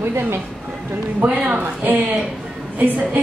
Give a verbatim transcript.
Muy de México. Bueno, eh, es, es